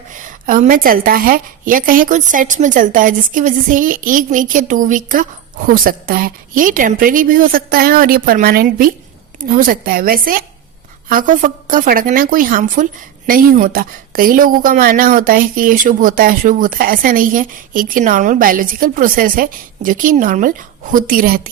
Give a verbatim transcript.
में चलता है या कहीं कुछ सेट्स में चलता है, जिसकी वजह से ये एक वीक या टू वीक का हो सकता है। ये टेम्परेरी भी हो सकता है और ये परमानेंट भी हो सकता है। वैसे आंखों का फड़कना कोई हार्मफुल नहीं होता। कई लोगों का मानना होता है कि ये शुभ होता है, शुभ होता है, ऐसा नहीं है। एक नॉर्मल बायोलॉजिकल प्रोसेस है जो कि नॉर्मल होती रहती है।